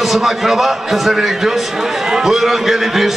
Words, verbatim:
Sıma Kraba Kızılevi'ne gidiyoruz. Buyurun gelin.